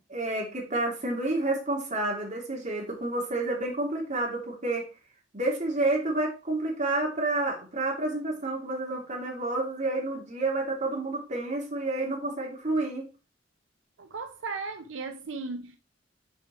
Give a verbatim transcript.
É, que está sendo irresponsável desse jeito com vocês é bem complicado, porque desse jeito vai complicar para a apresentação, que vocês vão ficar nervosos e aí no dia vai estar todo mundo tenso e aí não consegue fluir. Não consegue, assim.